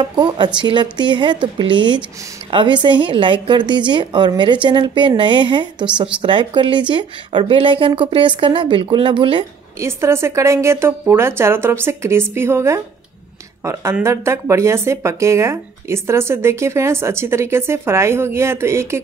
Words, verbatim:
आपको अच्छी लगती है तो प्लीज़ अभी से ही लाइक कर दीजिए और मेरे चैनल पे नए हैं तो सब्सक्राइब कर लीजिए और बेल आइकन को प्रेस करना बिल्कुल ना भूलें। इस तरह से करेंगे तो पूरा चारों तरफ से क्रिस्पी होगा और अंदर तक बढ़िया से पकेगा। इस तरह से देखिए फ्रेंड्स अच्छी तरीके से फ्राई हो गया है। तो एक एक